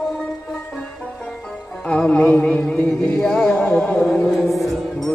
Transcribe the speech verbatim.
आमीन।